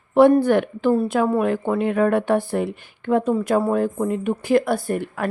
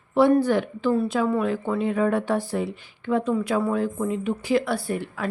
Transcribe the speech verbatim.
पण जर तुमच्यामुळे कोणी रडत असेल किंवा तुमच्यामुळे कोणी दुःखी असेल आणि